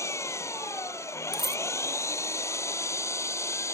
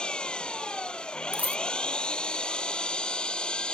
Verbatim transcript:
(no speech)